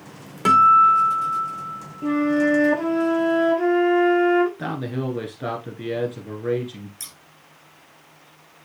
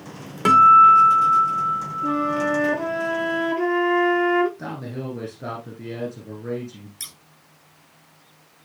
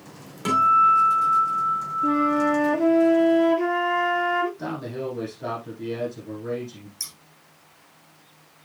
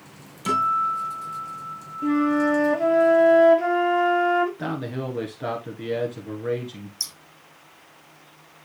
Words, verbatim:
Down the hill they stopped at the edge of a raging